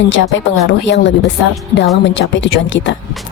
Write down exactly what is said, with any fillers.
mencapai pengaruh yang lebih besar dalam mencapai tujuan kita.